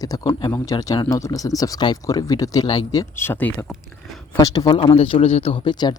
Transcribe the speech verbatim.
থাকুন এবং যারা চ্যানেল নতুন আছেন সাবস্ক্রাইব করে ভিডিওতে লাইক দিয়ে সাথেই থাকুন। ফার্স্ট অফ অল আমাদের চলে যেতে হবে চ্যাট